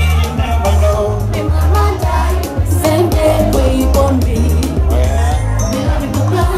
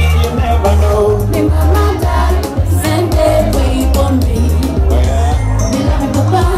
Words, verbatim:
You never know. Me mama die, Sunday wait on me. Oh yeah. Me love me papa.